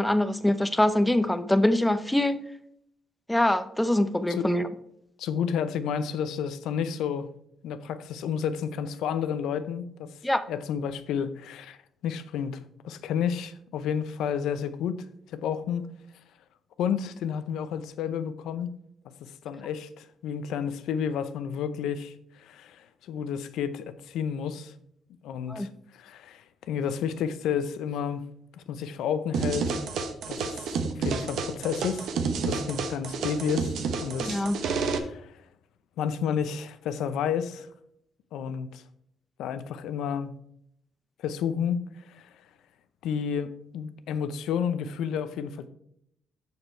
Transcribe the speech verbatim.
anderes mir auf der Straße entgegenkommt, dann bin ich immer viel, ja, das ist ein Problem zu, von mir. Zu gutherzig meinst du, dass du das dann nicht so in der Praxis umsetzen kannst vor anderen Leuten, dass ja. er zum Beispiel nicht springt. Das kenne ich auf jeden Fall sehr, sehr gut. Ich habe auch einen Hund, den hatten wir auch als Welpe bekommen. Das ist dann echt wie ein kleines Baby, was man wirklich, so gut es geht, erziehen muss. Und ich denke, das Wichtigste ist immer, dass man sich vor Augen hält, dass es auf jeden Fall ein Prozess ist, dass es ein kleines Baby ist und es ja. manchmal nicht besser weiß und da einfach immer versuchen, die Emotionen und Gefühle auf jeden Fall